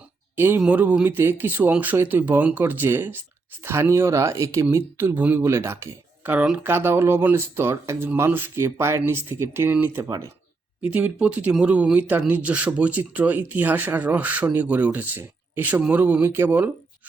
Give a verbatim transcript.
এই মরুভূমিতে কিছু অংশ এতই ভয়ঙ্কর যে স্থানীয়রা একে মৃত্যুর ভূমি বলে ডাকে, কারণ কাদা ও লবণের স্তর একজন মানুষকে পায়ের নিচ থেকে টেনে নিতে পারে। পৃথিবীর প্রতিটি মরুভূমি তার নিজস্ব বৈচিত্র্য, ইতিহাস আর রহস্য নিয়ে গড়ে উঠেছে। এসব মরুভূমি কেবল